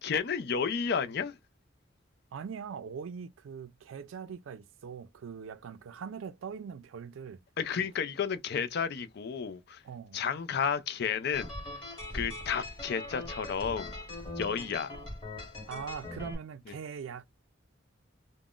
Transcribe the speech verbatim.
걔는 여의 아니야? 아니야, 어이 그 개자리가 있어. 그 약간 그 하늘에 떠 있는 별들. 아니, 그니까 이거는 개자리고, 어, 장가 걔는 그 닭 개자처럼 여의야. 아, 그러면은 응. 개약.